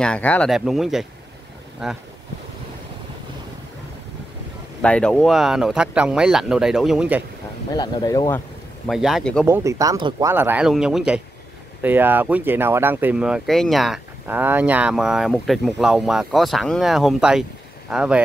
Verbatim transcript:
Nhà khá là đẹp luôn quý anh chị. À. Đầy đủ nội thất trong, máy lạnh đồ đầy đủ nha quý anh chị. À, máy lạnh đồ đầy đủ ha. Mà giá chỉ có bốn tỷ tám thôi, quá là rẻ luôn nha quý anh chị. Thì à, quý anh chị nào đang tìm cái nhà à, nhà mà một trệt một lầu mà có sẵn homestay à, về